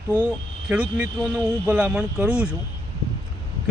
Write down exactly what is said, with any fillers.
તો ખેડૂત મિત્રોને હું ભલામણ કરું છું